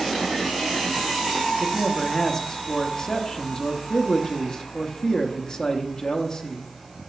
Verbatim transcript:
It never asks for exceptions or privileges for fear of exciting jealousy.